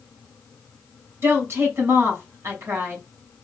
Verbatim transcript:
"Don't take them off!" I cried.